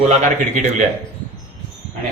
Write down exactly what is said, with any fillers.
गोलाकार खिडकी ठेवली आहे.